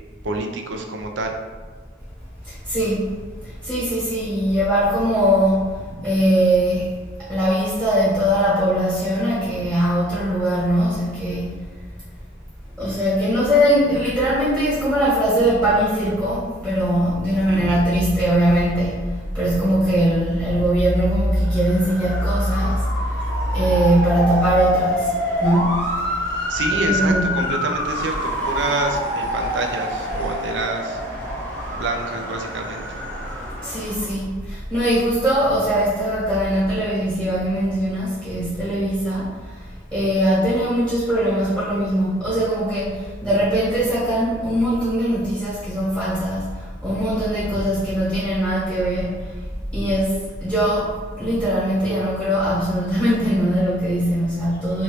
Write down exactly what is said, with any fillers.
políticos como tal. Sí, sí, sí, sí, y llevar como eh, la vista de toda la población a que a otro lugar, ¿no? O sea que, o sea que no sé, literalmente es como la frase de pan y circo, pero de una manera triste, obviamente, pero es como que el, el gobierno como que quiere enseñar cosas eh, para tapar otras, ¿no? Sí, exacto, completamente cierto, puras eh, pantallas o banderas blancas, básicamente. Sí, sí. No, y justo, o sea, esta cadena televisiva que mencionas, que es Televisa, eh, ha tenido muchos problemas por lo mismo. O sea, como que de repente sacan un montón de noticias que son falsas, un montón de cosas que no tienen nada que ver. Y es, yo literalmente ya no creo absolutamente nada de lo que dicen, o sea, todo